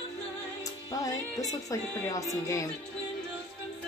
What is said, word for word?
But this looks like a pretty awesome game.